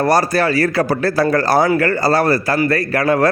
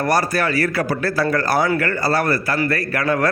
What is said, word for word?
வார்த்தையால் ஈர்க்கப்பட்டு தங்கள் ஆண்கள், அதாவது தந்தை, கணவர்,